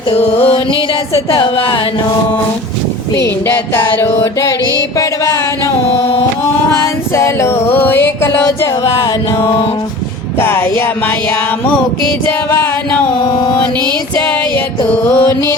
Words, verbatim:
તો નિરાશ થવાનો, પિંડ તારો ઢળી પડવાનો, હંસલો એકલો જવાનો, કાયા માયા મૂકી જવાનો, નિશ્ચય તો